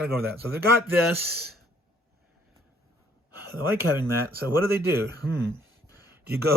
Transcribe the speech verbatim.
gotta go with that. So they got this. They like having that. So what do they do? Hmm. Do you go